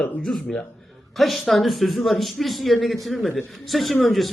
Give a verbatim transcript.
Ucuz mu ya? Kaç tane sözü var, hiçbirisi yerine getirilmedi. Seçim öncesi